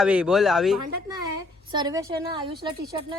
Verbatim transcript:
આવી બોલ આવી भांडत नाही सर्वेश आहे ना आयुषला टी शर्ट नाही